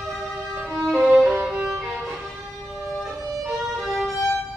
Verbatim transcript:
(no speech)